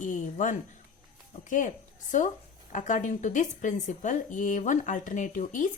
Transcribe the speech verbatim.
A one. Okay, so according to this principle, A one alternative is